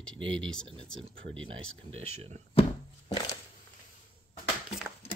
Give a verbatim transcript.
nineteen eighties, and it's in pretty nice condition.